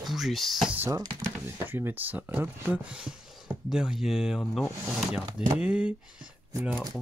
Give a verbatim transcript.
bouger ça. Attendez, je vais mettre ça, hop. Derrière, non, on va garder. Là, on